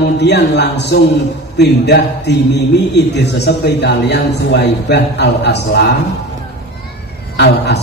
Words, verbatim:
Kemudian langsung pindah di mimi ide sesepi kalian Suwaibah al-Aslam al-Aslam